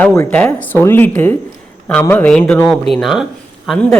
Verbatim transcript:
கடவுள்கிட்ட சொல்லிவிட்டு நாம் வேண்டணும் அப்படின்னா அந்த